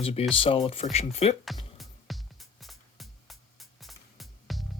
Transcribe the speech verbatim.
to be a solid friction fit.